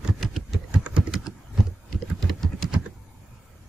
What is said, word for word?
(no speech)